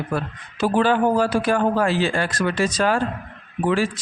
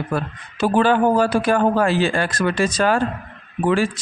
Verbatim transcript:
पर, तो गुणा होगा तो क्या होगा, ये एक्स बटे चार गुणित